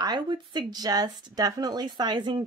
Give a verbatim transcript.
I would suggest definitely sizing